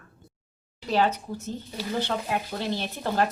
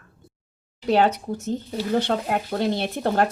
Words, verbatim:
পেঁয়াজ কুচি এগুলো সব অ্যাড করে নিয়েছি। তোমরা